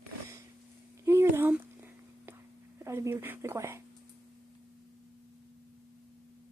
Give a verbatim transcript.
Can you hear the hum? I'd be really quiet.